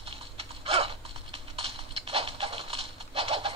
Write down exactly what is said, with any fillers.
(no speech)